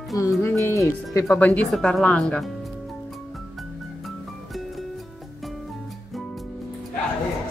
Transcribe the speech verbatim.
Mhm, Jais, tai pabandysiu per langą.